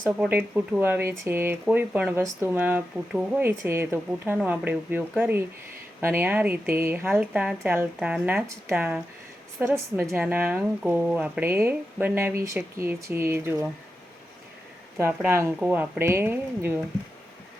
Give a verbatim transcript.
Supported પૂઠું આવે છે, કોઈ પણ વસ્તુમાં પૂઠું હોય છે તો પૂઠાનો આપણે ઉપયોગ કરી અને આ રીતે હાલતા ચાલતા નાચતા સરસ મજાના અંકો આપણે બનાવી શકીએ છીએ. જુઓ તો આપણા અંકો આપણે જુઓ